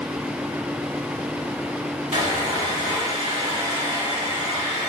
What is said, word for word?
(no speech)